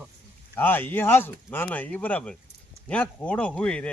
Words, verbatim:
હા એ હાસું ના ના એ બરાબર ત્યાં ઘોડો હોય રે